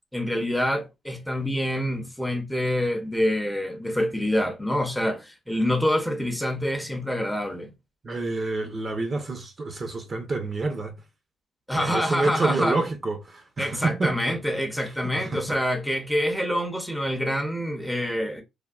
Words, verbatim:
en realidad es también fuente de, de fertilidad, ¿no? O sea, el- no todo el fertilizante es siempre agradable. Eh, la vida se, sust- se sustenta en mierda. Eh, es un hecho biológico. Exactamente, exactamente. O sea, ¿qué, qué es el hongo sino el gran, eh,